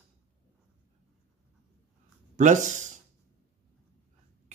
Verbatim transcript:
plus